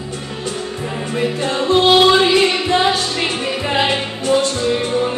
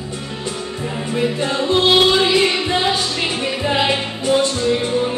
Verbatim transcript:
Ми та горі в наш світ не дай, можливо,